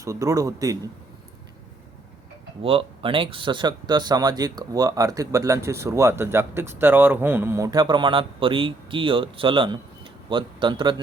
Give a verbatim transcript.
सुदृढ होतील व अनेक सशक्त सामाजिक व आर्थिक बदलांची सुरुवात जागतिक स्तरावर होऊन मोठ्या प्रमाणात परकीय चलन व तंत्रज्ञान